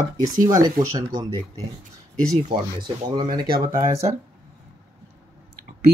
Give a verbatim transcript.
अब इसी वाले क्वेश्चन को हम देखते हैं इसी फॉर्म में से। फॉर्मूला मैंने क्या बताया सर, P